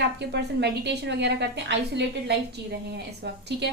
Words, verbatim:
आपके person meditation वगैरह करते हैं, आइसोलेटेड लाइफ जी रहे हैं इस वक्त, ठीक है।